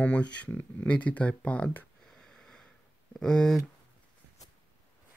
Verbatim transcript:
pomoć niti taj pad. E,